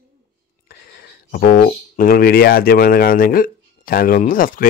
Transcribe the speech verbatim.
അപ്പോൾ നിങ്ങൾ വീഡിയോ ആദ്യമായി കാണുന്നെങ്കിൽ ചാനൽ ഒന്ന് സബ്സ്ക്രൈബ്